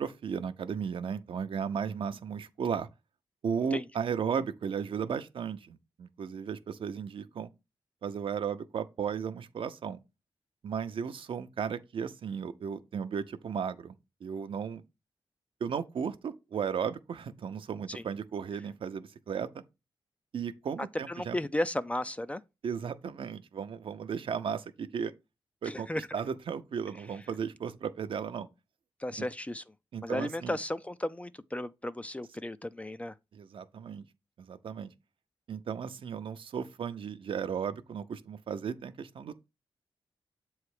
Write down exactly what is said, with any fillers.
hipertrofia na academia, né, então é ganhar mais massa muscular. O Entendi. aeróbico, ele ajuda bastante, inclusive as pessoas indicam fazer o aeróbico após a musculação. Mas eu sou um cara que, assim, eu eu tenho o biotipo magro, eu não eu não curto o aeróbico, então não sou muito Sim. fã de correr nem fazer bicicleta, e como o Até para tempo não já perder essa massa, né. exatamente, vamos vamos deixar a massa aqui que foi conquistada tranquila, não vamos fazer esforço para perder ela não. Tá En certíssimo. Mas a então assim alimentação conta muito pra pra você, eu creio também, né. exatamente, exatamente. Então assim, eu não sou fã de de aeróbico, não costumo fazer, e tem a questão do